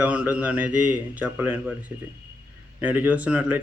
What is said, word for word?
ఉంటుంది అనేది చెప్పలేని పరిస్థితి. నేడు చూస్తున్నట్లయితే